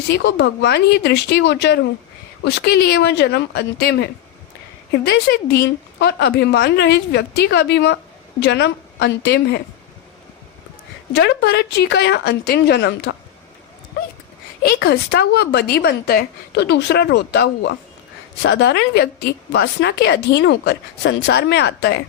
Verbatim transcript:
किसी को भगवान ही दृष्टिगोचर हो, उसके लिए वह जन्म अंतिम है। हृदय से दीन और अभिमान रहित व्यक्ति का भी वह जन्म अंतिम है। जड़ भरत जी का यह अंतिम जन्म था। एक हंसता हुआ बदी बनता है तो दूसरा रोता हुआ। साधारण व्यक्ति वासना के अधीन होकर संसार में आता है